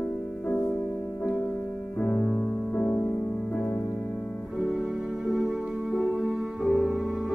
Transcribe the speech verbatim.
(no speech)